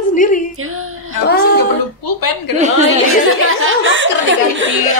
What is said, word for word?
sendiri. Ya, aku sih nggak perlu pulpen gitu. Oh iya, masker diganti.